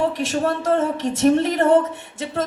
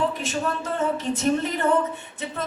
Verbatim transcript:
হোক কি শুভন্তর হোক কি ঝিমলির হোক যে